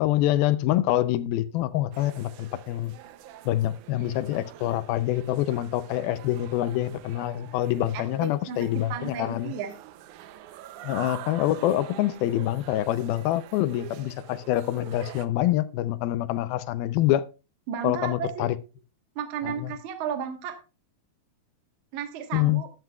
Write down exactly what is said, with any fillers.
kalau mau jalan-jalan, cuman kalau di Belitung aku nggak tahu ya tempat-tempat yang banyak yang bisa dieksplor apa aja gitu. Aku cuma tahu kayak S D itu aja yang terkenal. Kalau di Bangkanya kan aku stay di Bangkanya kan. Nah, kan aku, aku kan stay di Bangka ya. Kalau di Bangka aku lebih bisa kasih rekomendasi yang banyak dan makanan-makanan khas sana juga. Kalau Bangka kamu apa sih? tertarik. Makanan Karena khasnya kalau Bangka nasi hmm, sagu.